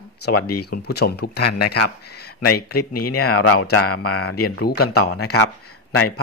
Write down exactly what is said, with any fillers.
สวัสดีคุณผู้ชมทุกท่านนะครับในคลิปนี้เนี่ยเราจะมาเรียนรู้กันต่อนะครับใน